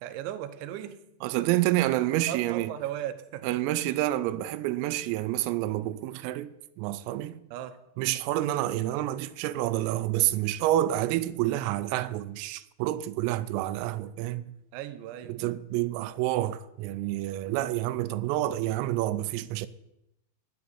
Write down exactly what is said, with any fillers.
يا يا دوبك حلوين. اه صدقني تاني انا المشي اربع يعني، هوايات. المشي ده انا ب- بحب المشي يعني، مثلا لما بكون خارج مع اصحابي، اه. مش حوار ان انا يعني انا ما عنديش مشاكل اقعد على القهوه، بس مش اقعد قعدتي كلها على القهوه، مش خروجتي كلها بتبقى على القهوه، فاهم؟ ايوه ايوه. بت- بيبقى حوار يعني. لا يا عم طب نقعد يا عم، نقعد مفيش مشاكل.